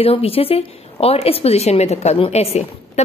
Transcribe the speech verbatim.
जाऊं पीछे से और इस पोजीशन में धक्का दूं ऐसे,